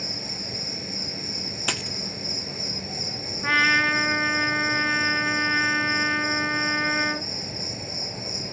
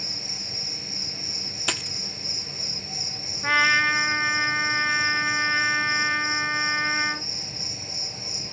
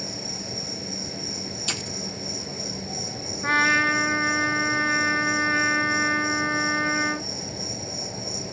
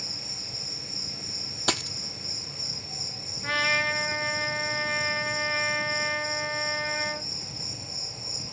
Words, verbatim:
(no speech)